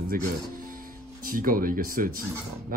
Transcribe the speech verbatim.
这个机构的一个设计。那